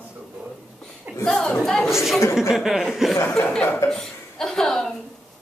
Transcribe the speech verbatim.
So, that's um,